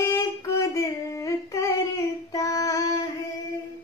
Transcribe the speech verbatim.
को दिल करता है।